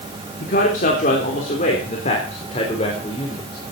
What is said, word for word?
He caught himself drawing almost away from the facts of typographical unions.